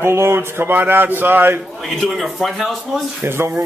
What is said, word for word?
Balloons, come on outside. Are you doing a front house lunge? There's no room.